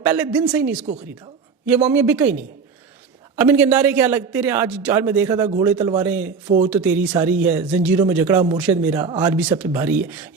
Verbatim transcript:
पहले दिन से ही नहीं इसको खरीदा, ये वामिया बिका ही नहीं। अब इनके नारे क्या लगते रहे, आज आज मैं देख रहा था घोड़े तलवारें फौज तो तेरी सारी है, जंजीरों में जकड़ा मुर्शिद मेरा आज भी सबसे भारी है।